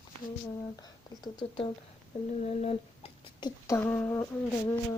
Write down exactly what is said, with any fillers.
Dun dun dun dun dun dun dun dun dun.